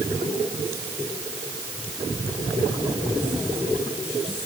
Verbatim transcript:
(no speech)